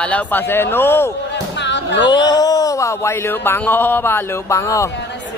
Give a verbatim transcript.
Lỡ bà xe nô nô bà quay lượt bạn ô bà lượt bạn ô